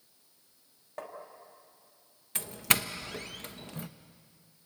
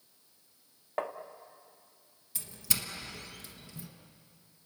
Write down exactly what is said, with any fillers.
(no speech)